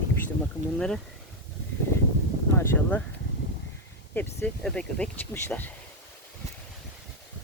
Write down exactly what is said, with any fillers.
İşte bakın bunları. Maşallah. Hepsi öbek öbek çıkmışlar.